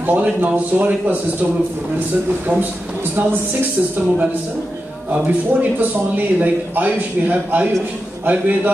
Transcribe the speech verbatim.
Call it now Soaripa system of medicine. It comes. It's now the sixth system of medicine. Uh, before it was only like Ayush. We have Ayush, Ayurveda.